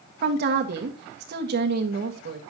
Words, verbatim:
From Derby, still journeying northward,